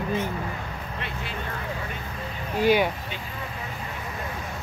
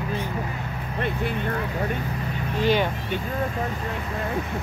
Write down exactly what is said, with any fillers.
Green. Wait, Jane, you're recording? Yeah. Did you record your